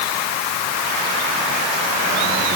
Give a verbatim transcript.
(no speech)